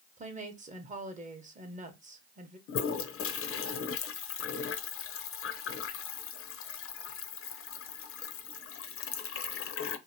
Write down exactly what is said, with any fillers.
Playmates and holidays and nuts and... Vi-